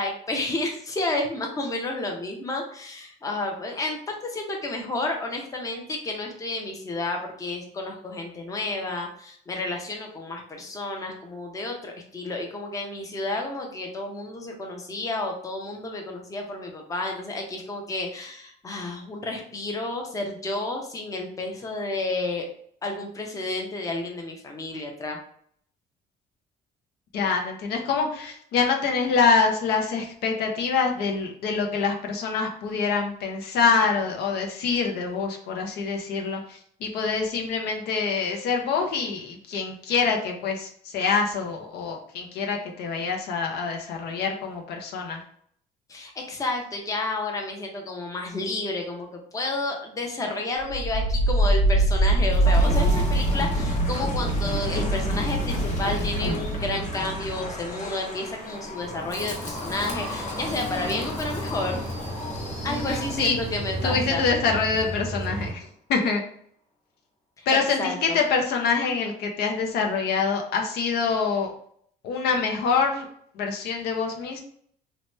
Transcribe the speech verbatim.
La experiencia es más o menos la misma. Ah, en parte siento que mejor, honestamente, que no estoy en mi ciudad porque es- conozco gente nueva, me relaciono con más personas, como de otro estilo, y como que en mi ciudad como que todo el mundo se conocía o todo el mundo me conocía por mi papá, entonces aquí es como que ah, un respiro, ser yo sin el peso de algún precedente de alguien de mi familia atrás. Ya, ¿te entiendes? Como ya no tenés las, las expectativas del- de, lo que las personas pudieran pensar o, o decir de vos, por así decirlo, y podés simplemente ser vos y, quien quiera que pues seas o, o quien quiera que te vayas a, a desarrollar como persona. Exacto, ya ahora me siento como más libre, como que puedo desarrollarme yo aquí como el personaje. O sea, o sea, esa película como cuando el personaje principal tiene un gran cambio, se muda, empieza como su desarrollo de personaje, ya sea para bien o para mejor. Algo así Sí, siento que me tuviste tu pasa. desarrollo de personaje. Pero ¿sentís que este Exacto. personaje en el que te has desarrollado ha sido una mejor versión de vos mismo?